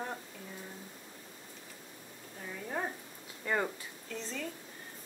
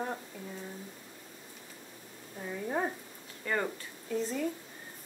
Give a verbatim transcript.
and there you are. Cute. Easy.